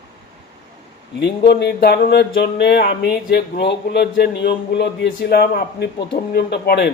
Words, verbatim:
লিঙ্গ নির্ধারণের জন্য আমি যে গ্রহগুলোর যে নিয়মগুলো দিয়েছিলাম, আপনি প্রথম নিয়মটা পড়েন।